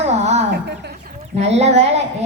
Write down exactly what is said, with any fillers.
நல்ல வேலை.